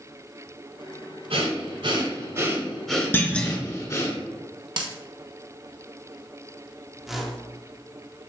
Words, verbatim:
(no speech)